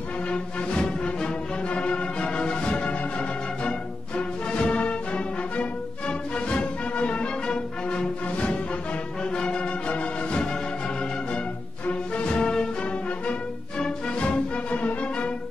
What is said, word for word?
(no speech)